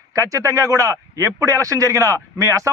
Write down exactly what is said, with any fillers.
ఖచ్చితంగా కూడా ఎప్పుడు ఎలక్షన్ జరిగినా మీ అసెంబ్లీ